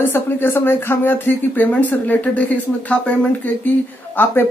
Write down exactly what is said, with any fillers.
इस एप्लीकेशन में खामियां थी कि पेमेंट से रिलेटेड देखिए इसमें था पेमेंट के कि आप